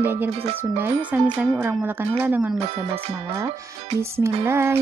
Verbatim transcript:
Belajar bahasa Sunda, yuk sami-sami orang mulakan heula dengan baca basmalah. Bismillah.